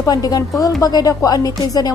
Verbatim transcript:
Dengan pelbagai dakwaan netizen yang